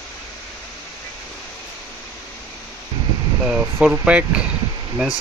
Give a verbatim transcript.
uh, four pack men's